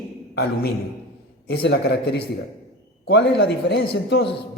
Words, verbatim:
aluminio. Esa es la característica. ¿Cuál es la diferencia entonces?